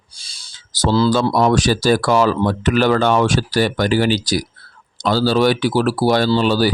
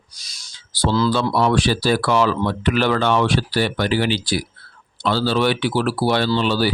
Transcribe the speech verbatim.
സ്വന്തം ആവശ്യത്തേക്കാൾ മറ്റുള്ളവരുടെ ആവശ്യത്തെ പരിഗണിച്ച് അത് നിറവേറ്റി കൊടുക്കുക എന്നുള്ളത്